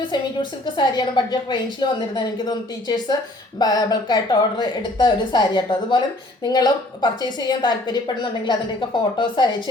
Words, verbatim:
Semi ടൂട്ട് silk സാരിയാണ്, budget റേഞ്ചിൽ വന്നിരുന്നത്. എനിക്ക് തോന്നുന്നു ടീച്ചേഴ്സ് ബൾക്കായിട്ട് ഓർഡർ എടുത്ത ഒരു സാരി കേട്ടോ. അതുപോലെ നിങ്ങളും പർച്ചേസ് ചെയ്യാൻ താല്പര്യപ്പെടുന്നുണ്ടെങ്കിൽ അതിൻ്റെയൊക്കെ ഫോട്ടോസ് അയച്ച്